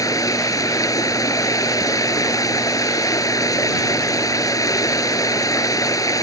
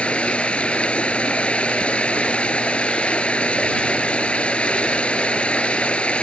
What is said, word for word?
(no speech)